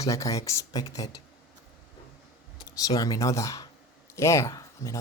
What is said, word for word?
like I expected. So I'm in order. Yeah.